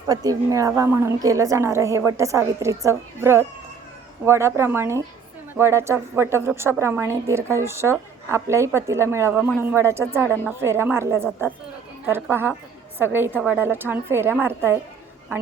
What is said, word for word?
पती मिळावा म्हणून केलं जाणारं हे वटसावित्रीचं व्रत वडाप्रमाणे वडाच्या वटवृक्षाप्रमाणे दीर्घायुष्य आपल्याही पतीला मिळावं म्हणून वडाच्याच झाडांना फेऱ्या मारल्या जातात. तर पहा, सगळे इथं वडाला छान फेऱ्या मारतायत.